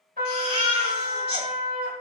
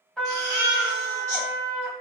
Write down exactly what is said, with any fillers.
(no speech)